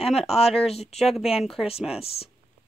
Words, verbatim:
Emmett Otter's Jug Band Christmas.